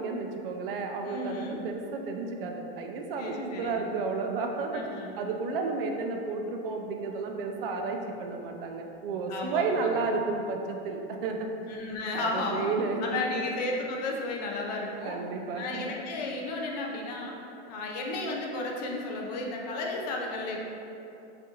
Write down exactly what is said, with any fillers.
வச்சுக்கோங்களேன், அவங்களுக்கு அதை வந்து பெருசா தெரிஞ்சுக்காது. ஐயா சாமி சூப்பரா இருக்கு அவ்வளவுதான். அதுக்குள்ள நம்ம என்னென்ன போட்டிருக்கோம் அப்படிங்கறதெல்லாம் பெருசா ஆராய்ச்சி பண்ண மாட்டாங்க. ஓ சுவை நல்லா இருக்கும் பட்சத்தில் அது மெயின். ஆனா நீங்க சேர்த்துக்கு வந்தா சுவை நல்லா தான் இருக்கும். கண்டிப்பா. ஆனா எனக்கு இன்னொன்னு என்ன அப்படின்னா, எண்ணெய் வந்து குறைச்சேன்னு சொல்லும்போது இந்த கலரி சாதங்கள்ல